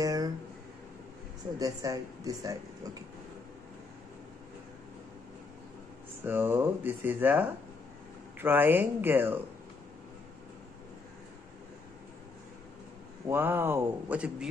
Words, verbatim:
here. So that side, this side is okay. So this is a triangle. Wow, what a beautiful